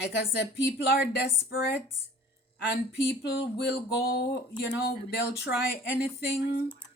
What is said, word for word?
like I said, people are desperate and people will go, you know, they'll try anything